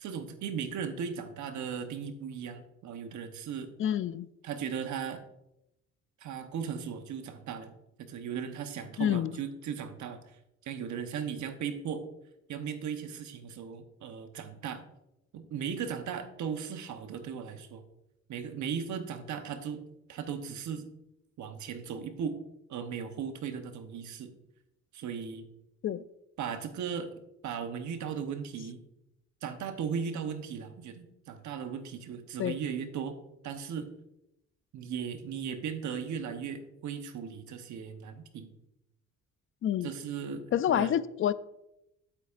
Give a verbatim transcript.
这种，因为每个人对长大的定义不一样，然后有的人是嗯他觉得他他够成熟了就长大了，这样子，有的人他想通了嗯就就长大了，像有的人像你这样被迫要面对一些事情的时候，呃，长大，每一个长大都是好的，对我来说，每个每一份长大，他都他都只是往前走一步，而没有后退的那种意思，所以对把这个把我们遇到的问题，长大都会遇到问题啦，我觉得长大的问题就只会越来对越多，但是你也你也变得越来越会处理这些难题，这嗯，可是是我还是我